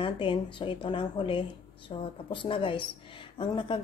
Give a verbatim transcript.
natin. So ito na ang huli. So tapos na guys. Ang naka